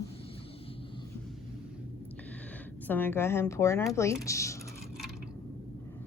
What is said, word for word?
So I'm gonna go ahead and pour in our bleach.